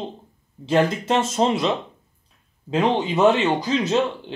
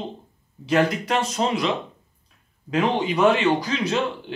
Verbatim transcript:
geldikten sonra ben o ibareyi okuyunca